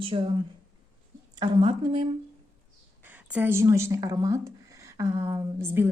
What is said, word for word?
ароматними. Це жіночний аромат з білим